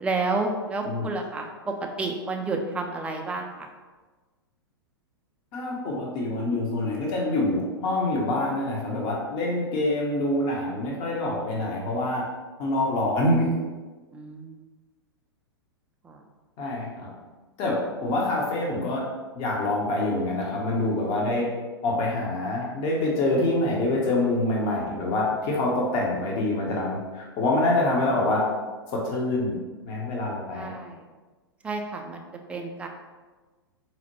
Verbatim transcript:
แล้ว แล้วอืม คุณล่ะคะ ปกติวันหยุดทำอะไรบ้างคะ? ถ้าปกติวันหยุดส่วนใหญ่ก็จะอยู่ห้องอยู่บ้านเนี่ยแหละครับ แบบว่าเล่นเกม ดูหนัง ไม่ค่อยได้ออกไปไหน เพราะว่าข้างนอกร้อน อืม ค่ะ ใช่ครับ แต่ผมว่าคาเฟผมก็อยากลองไปอยู่เหมือนกันนะครับ มันดูแบบว่าได้ออกไปหา ได้ไปเจอที่ใหม่ ได้ไปเจอมุมใหม่ ๆ แบบว่าที่เขาตกแต่งไว้ดี มันจะทำ ผมว่ามันน่าจะทำให้เราแบบว่าสดชื่นไหม เวลาเราไปใช่ อะ? ใช่ค่ะ มันจะเป็นกะ